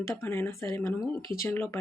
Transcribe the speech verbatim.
ఎంత పనైనా సరే మనము కిచెన్లో